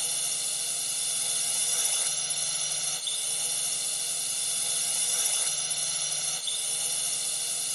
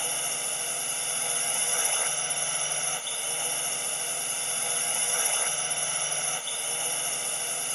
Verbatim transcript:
(no speech)